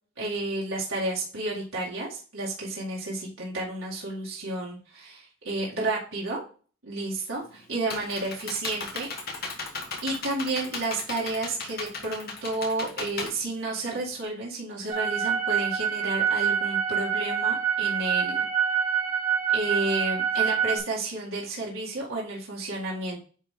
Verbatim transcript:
eh, las tareas prioritarias, las que se necesiten dar una solución eh, rápido, listo, y de manera eficiente. Y también las tareas que de pronto, eh, si no se resuelven, si no se realizan, pueden generar algún problema en el, eh, en la prestación del servicio o en el funcionamiento.